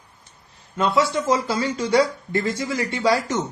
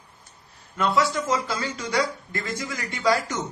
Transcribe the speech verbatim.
Now first of all, coming to the divisibility by two.